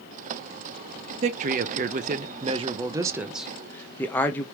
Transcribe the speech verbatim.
Victory appeared within measurable distance. The ardu